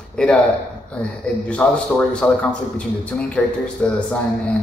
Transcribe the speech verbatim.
it uh, it, you saw the story, you saw the conflict between the two main characters, the son and